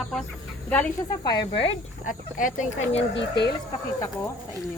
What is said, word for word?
Tapos, galing siya sa Firebird. At eto yung kanyang details. Pakita ko sa inyo.